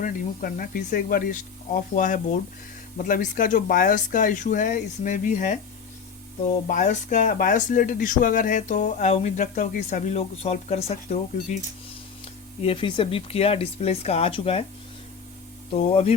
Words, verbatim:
Remove करना है। फिर से एक बार ये ऑफ हुआ है बोर्ड, मतलब इसका जो बायोस का इशू है इसमें भी है। तो बायोस का बायोस रिलेटेड इशू अगर है तो उम्मीद रखता हूँ कि सभी लोग सॉल्व कर सकते हो, क्योंकि ये फिर से बीप किया, डिस्प्ले इसका आ चुका है। तो अभी